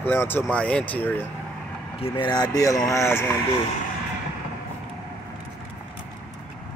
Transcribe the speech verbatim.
onto my interior. Give me an idea on how it's gonna do.